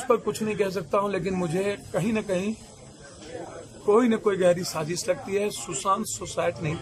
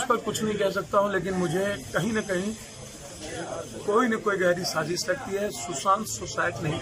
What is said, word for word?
पर कुछ नहीं कह सकता हूं, लेकिन मुझे कहीं न कहीं कोई न कोई गहरी साजिश लगती है। सुशांत सुसाइड नहीं